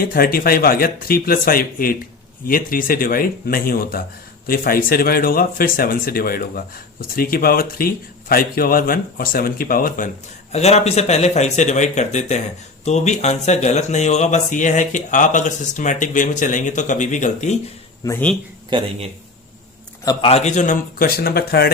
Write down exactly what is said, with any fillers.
ये thirty five आ गया, three plus five eight, ये थ्री से डिवाइड नहीं होता, तो ये फाइव से डिवाइड होगा, फिर सेवन से डिवाइड होगा। तो थ्री की पावर थ्री, फाइव की पावर वन और सेवन की पावर वन। अगर आप इसे पहले फाइव से डिवाइड कर देते हैं तो भी आंसर गलत नहीं होगा, बस ये है कि आप अगर सिस्टमैटिक वे में चलेंगे तो कभी भी गलती नहीं करेंगे। अब आगे जो क्वेश्चन नंबर थर्ड